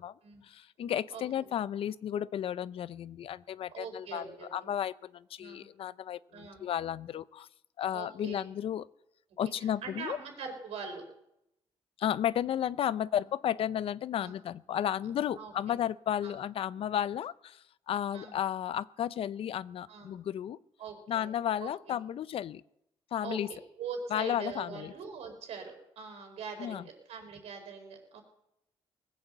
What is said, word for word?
ఆ! ఇంకా extended okay. ఫ్యామిలీస్‌ని గూడా పిలవడం జరిగింది. అంటే మెటర్నల్ ఓకే. వాళ్ళు, ఓకే అండి. అమ్మ వైపు నుంచి, ఆ! నాన్న వైపు ఆ! నుంచి వాళ్ళందరూ. ఆహ్, ఓకే. వీళ్ళందరూ ఓకే. వచ్చినప్పుడు అంటే అమ్మ తరపు వాళ్ళు. ఆ! మెటర్నల్ అంటే అమ్మ తరపు, పెటర్నల్ అంటే ఆ! నాన్న తరపు. అలా అందరూ అమ్మ ఓకే. తరపు ఆ! వాళ్ళు అంటే అమ్మ వాళ్ళ ఆహ్, ఆ! ఆహ్, అక్క, చెల్లి, అన్న ఆ! ముగ్గురు. ఓకే. నాన్న వాళ్ళ ఓకే. తమ్ముడు, చెల్లి ఓకే. ఫ్యామిలీస్. బోత్ వాళ్ళ సైడ్ వాళ్ళ వాళ్ళు ఫ్యామిలీస్. వచ్చారు. ఆ! ఆ! గ్యాదరింగ్. Family gathering. ఓహ్!